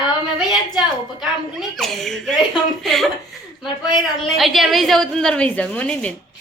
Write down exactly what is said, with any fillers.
અમે વયા જ જાઓ પણ કામ નહીં કરે કે અમે મારા પૈરા લઈ અત્યારે વહી જાવ તો અંદર વહી જાવ મને બેન